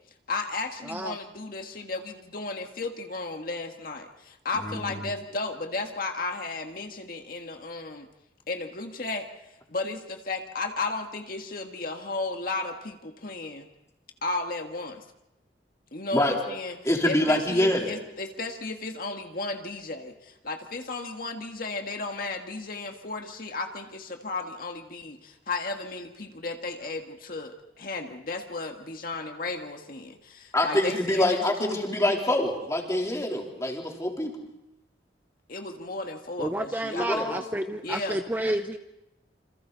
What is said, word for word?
I actually uh, want to do the shit that we was doing in Filthy Room last night. I mm-hmm. feel like that's dope, but that's why I had mentioned it in the um in the group chat. But it's the fact I, I don't think it should be a whole lot of people playing all at once. You know right. what I'm saying? It should be like he had it. Especially if it's only one D J. Like if it's only one D J and they don't mind DJing for the shit, I think it should probably only be however many people that they able to handle. That's what Bijan and Raven was saying. I like think it should be like I think it should be like four, like they had them, like it was four people. It was more than four. But one thing about it, I say, yeah. I say crazy.